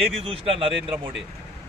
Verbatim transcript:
ఏది చూసినా నరేంద్ర మోడీ.